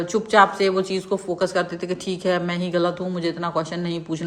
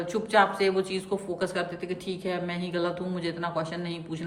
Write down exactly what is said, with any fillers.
चुपचाप से वो चीज़ को फोकस करते थे कि ठीक है मैं ही गलत हूँ, मुझे इतना क्वेश्चन नहीं पूछना